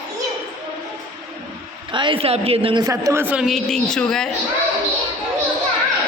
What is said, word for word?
காய் சாப்பிட்டு இருந்தவங்க சத்தமாக சொல்லுங்க. Eating sugar